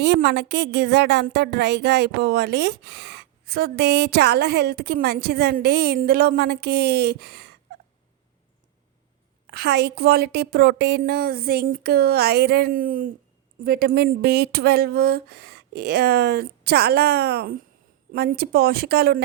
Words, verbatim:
మనకి గిజాడ్ అంతా డ్రైగా అయిపోవాలి. సో ఇది చాలా హెల్త్కి మంచిదండి. ఇందులో మనకి high quality protein, zinc, iron, vitamin B twelve చాలా మంచి పోషకాలు ఉన్నాయి.